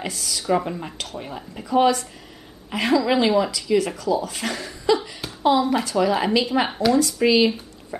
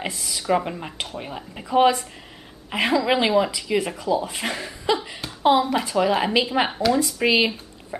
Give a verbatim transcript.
is scrubbing my toilet, because I don't really want to use a cloth on my toilet. I make my own spray for